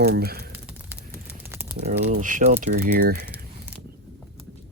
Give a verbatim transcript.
warm in our little shelter here.